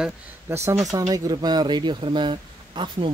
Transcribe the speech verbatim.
र समसामयिक रूपमा रेडियोहरूमा आफ्नो